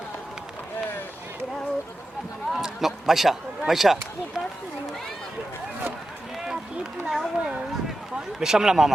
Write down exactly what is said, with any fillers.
No, baixa, baixa. Deixa'm la mama.